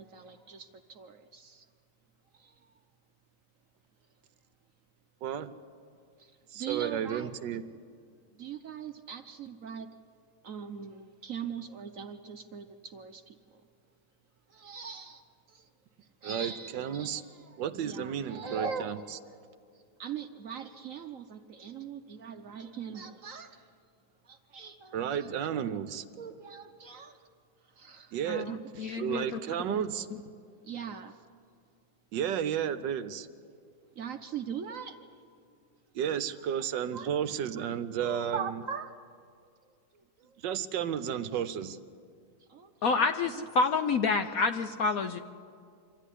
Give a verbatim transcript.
that like just for tourists? What? Sorry, I didn't see it. Do you guys actually ride um camels, or is that like just for the tourist people? Ride camels? What is the Yeah. meaning of ride camels? I mean, ride camels, like the animals. You guys ride camels. Ride animals. Yeah, Um, like camels? yeah. Yeah, yeah, there is. Y'all actually do that? Yes, of course, and horses and um, just camels and horses. Oh, I just follow me back. I just followed you.